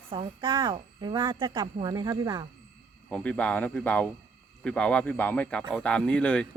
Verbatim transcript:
สองเก้าหรือว่าจะกลับหัวไหมครับพี่บ่าวผมพี่บ่าวนะพี่บ่าวพี่บ่าวว่าพี่บ่าวไม่กลับเอาตามนี้เลย